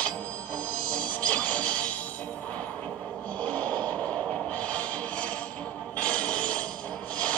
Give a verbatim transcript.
(no speech)